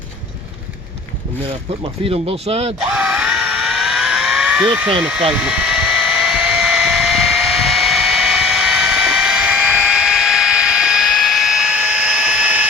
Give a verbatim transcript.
And then I put my feet on both sides. Still trying to fight me.